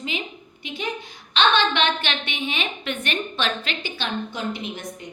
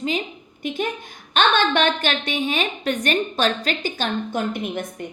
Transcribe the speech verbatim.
में, ठीक है। अब आज बात करते हैं प्रेजेंट परफेक्ट कंटिन्यूअस पे।